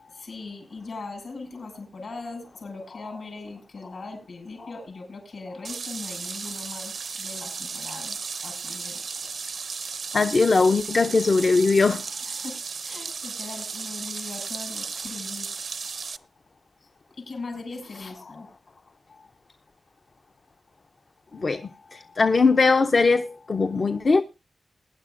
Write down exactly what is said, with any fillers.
Sí, y ya esas últimas temporadas solo queda Meredith, que es la del principio, y yo creo que de resto no hay ninguno más de las temporadas. Así Ha sido la única que sobrevivió. literal, sobrevivió a todos los crímenes. ¿Y qué más series te gustan? Bueno, también veo series como muy de